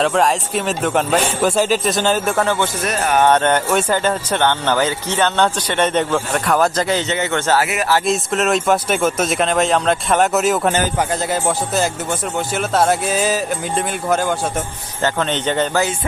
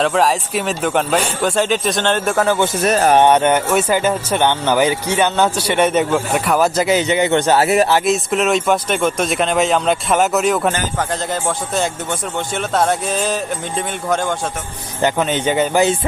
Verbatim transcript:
তারপরে আইসক্রিমের দোকান ভাই, ওই সাইডে স্টেশনারির দোকানও বসেছে, আর ওই সাইডে হচ্ছে রান্না ভাই, কি রান্না হচ্ছে সেটাই দেখবো। আর খাওয়ার জায়গায় এই জায়গায় করেছে, আগে আগে স্কুলের ওই পাশটাই করতো যেখানে ভাই আমরা খেলা করি, ওখানে ওই পাকা জায়গায় বসাতো, এক দু বছর বসিয়ে হলো, তার আগে মিড ডে মিল ঘরে বসাতো, এখন এই জায়গায় ভাই